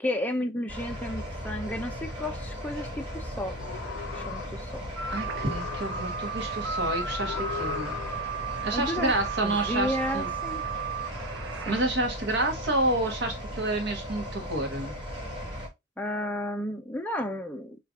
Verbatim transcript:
que é, é muito nojento, é muito sangue, a não ser que gostes de coisas tipo o Sol. Chama-se o Sol. Ai, que, que horror. Tu viste o Sol e gostaste daquilo? Achaste graça ou não achaste? É, sim. Mas achaste graça ou achaste que aquilo era mesmo muito horror? Ah, não,